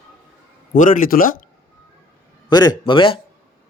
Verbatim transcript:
ओरडली तुला? होय रे बाब्या?